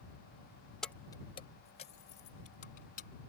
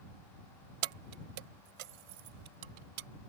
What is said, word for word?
(no speech)